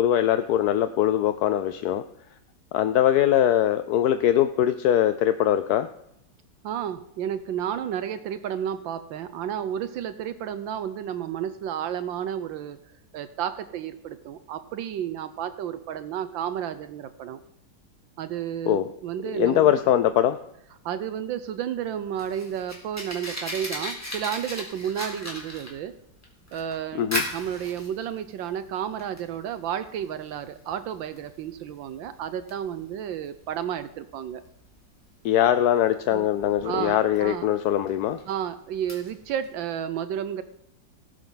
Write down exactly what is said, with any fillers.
பொதுவாக எல்லாருக்கும் ஒரு நல்ல பொழுதுபோக்கான விஷயம். அந்த வகையில் உங்களுக்கு எதுவும் பிடிச்ச திரைப்படம் இருக்கா? ஆ எனக்கு நானும் நிறைய திரைப்படம்லாம் பார்ப்பேன். ஆனா, ஒரு சில திரைப்படம் தான் வந்து நம்ம மனசுல ஆழமான ஒரு அ தாக்கத்தை ஏற்படுத்தும். அப்படி நான் பார்த்த ஒரு படம் தான் காமராஜர்ங்கிற படம். அது ஓ! வந்து எந்த நம் வருஷம் அந்த படம்? அது வந்து சுதந்திரம் அடைந்தப்போ நடந்த கதை தான். சில ஆண்டுகளுக்கு முன்னாடி வந்தது அது. அ ம்ஹ்ம். நம்மளுடைய முதலமைச்சரான காமராஜரோட வாழ்க்கை வரலாறு, ஆட்டோபயோகிராஃபின்னு சொல்லுவாங்க. அதத்தான் வந்து படமா எடுத்திருப்பாங்க. யாரெல்லாம் நடிச்சாங்கன்னு தாங்க ஆ, சொ யார் ஆ, இயக்குனர்னு சொல்ல முடியுமா? ஆ. எ ரிச்சர்ட் அ மதுரம்ங்கிற